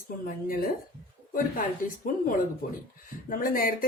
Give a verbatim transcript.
Spoon മഞ്ഞൾ, ഒരു കാൽ ടീസ്പൂൺ മുളക് പൊടി. നമ്മൾ നേരത്തെ